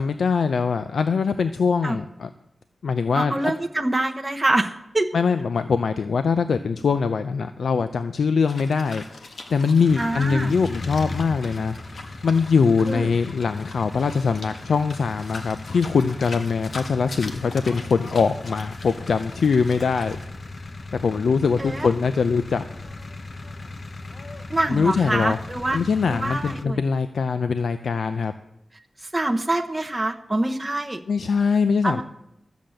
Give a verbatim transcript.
ไม่ได้แล้วอะ อา ถ้า ถ้าเป็นช่วง ค่ะ อ หมายถึงวเอ่า า เอาเถร้ื่า องที่จำได้ก็ได้ค่ะ ไม่ ๆ ผมหมาย ผมหมายถึงว่า ถ้า ถ้าเกิดเป็นช่วงในวัยนั้นน่ะ เราอะจำชื่อเรื่องไม่ได้ แต่มันมีอีอกอันหนึ่งที่า ผมชอบมากเลยนะ มันอยู่คในือ หลังข่าวพระราชสำนักช่อง สาม อะครับ ที่คุณกาละแมร์ พัชรศรี เขาจะเป็นคนออกมา ผมจำชื่อไม่ได้ แต่ผมรู้สึกว่าทุกคนน่าจะรู้จัก หนังไม่รเูหร้อคจักะ? เหรอ? หรือว่า มันไม่ใช่หนหรือัง ว่าอะมันเไป็น มันเเป็นรายการ มันเป็นรายการครับ สามแซ่บไงคะ อ๋อ ไม่ใช่ ไม่ใช่ ไม่ใช่ อสาะ ม